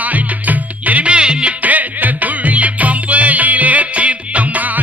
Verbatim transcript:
எருமேனி பேட்ட துள்ளி பம்பையிலே தீர்த்தமா